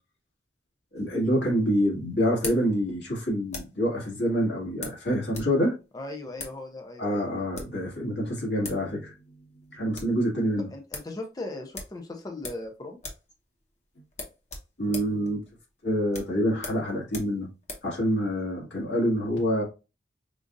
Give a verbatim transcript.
اللي هو كان بي... بيعرف تقريبا يشوف ال... يوقف الزمن او يعني فاهم صح مش هو ده؟ ايوه ايوه هو ده، اه ايوه ايوه. اه ده فيلم ده مسلسل جامد أوي على فكره. انا مستني الجزء التاني طب منه. انت انت شفت شفت مسلسل فروم؟ امم شفت آه، تقريبا حلقه حلقتين منه عشان آه، كانوا قالوا ان هو